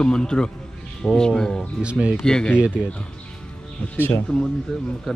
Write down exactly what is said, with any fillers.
मंत्र ओ इसमें किए थे। अच्छा मंत्र